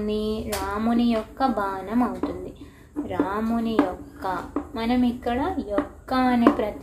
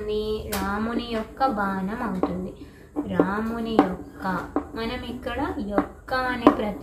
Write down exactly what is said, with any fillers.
రాముని యొక్క బాణం అవుతుంది. రాముని యొక్క మనం ఇక్కడ యొక్క అనే ప్రతి